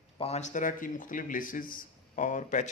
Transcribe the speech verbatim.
पांच तरह की मुख्तलिफ लेसेस और पैच